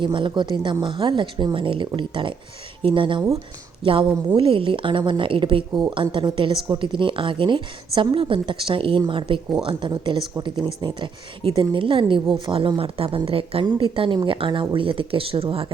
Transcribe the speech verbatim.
ಮಲಗೋದ್ರಿಂದ ಮಹಾಲಕ್ಷ್ಮಿ ಮನೆಯಲ್ಲಿ ಉಳಿತಾಳೆ. ಇನ್ನು ನಾವು ಯಾವ ಮೂಲೆಯಲ್ಲಿ ಹಣವನ್ನು ಇಡಬೇಕು ಅಂತಲೂ ತಿಳಿಸ್ಕೊಟ್ಟಿದ್ದೀನಿ. ಹಾಗೆಯೇ ಸಂಬಳ ಬಂದ ತಕ್ಷಣ ಏನು ಮಾಡಬೇಕು ಅಂತಲೂ ತಿಳಿಸ್ಕೊಟ್ಟಿದ್ದೀನಿ ಸ್ನೇಹಿತರೆ. ಇದನ್ನೆಲ್ಲ ನೀವು ಫಾಲೋ ಮಾಡ್ತಾ ಬಂದರೆ ಖಂಡಿತ ನಿಮಗೆ ಹಣ ಉಳಿಯೋದಕ್ಕೆ ಶುರು ಆಗುತ್ತೆ.